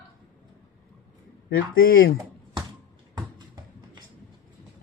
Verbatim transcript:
fifteen.